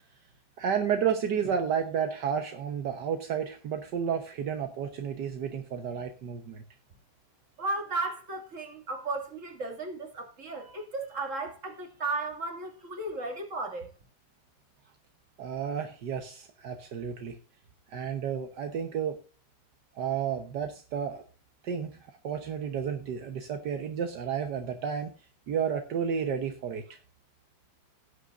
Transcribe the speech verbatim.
And metro cities are like that, harsh on the outside, but full of hidden opportunities waiting for the right movement. Well, that's the thing. Opportunity doesn't disappear. It just arrives at the time when you're truly ready for it. Uh, yes, absolutely. And uh, I think uh, uh, that's the thing. Opportunity doesn't di- disappear, it just arrives at the time you are uh, truly ready for it.